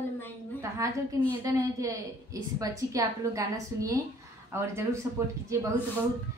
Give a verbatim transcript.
तो हाथ जोड़ के निवेदन है कि इस बच्ची के आप लोग गाना सुनिए और ज़रूर सपोर्ट कीजिए। बहुत बहुत